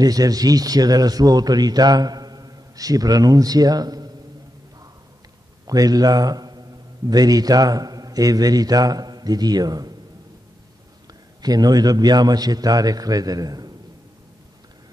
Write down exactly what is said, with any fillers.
L'esercizio della sua autorità si pronunzia quella verità e verità di Dio che noi dobbiamo accettare e credere.